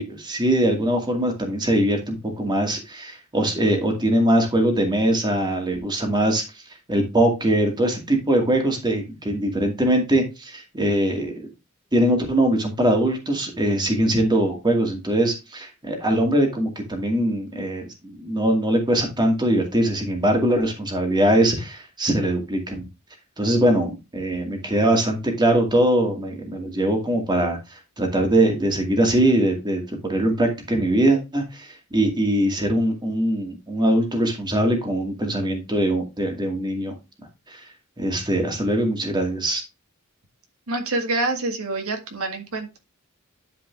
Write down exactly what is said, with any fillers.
sí de alguna forma también se divierte un poco más o, s- eh, o tiene más juegos de mesa, le gusta más el póker, todo este tipo de juegos de, que indiferentemente eh, tienen otro nombre y son para adultos, eh, siguen siendo juegos. Entonces, eh, al hombre como que también eh, no, no le cuesta tanto divertirse, sin embargo, las responsabilidades se le duplican. Entonces, bueno, eh, me queda bastante claro todo, me, me lo llevo como para tratar de, de seguir así, de, de- de ponerlo en práctica en mi vida y, y ser un, un- un adulto responsable con un pensamiento de un, de- de un niño. Este, hasta luego y muchas gracias. Muchas gracias y voy a tomar en cuenta.